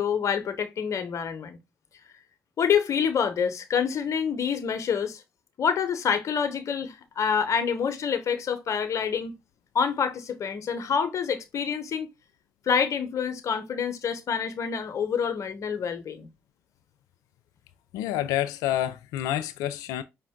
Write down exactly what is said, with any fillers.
while protecting the environment. What do you feel about this? Considering these measures, what are the psychological uh, and emotional effects of paragliding on participants, and how does experiencing flight influence confidence, stress management, and overall mental well being? Yeah, that's a nice question.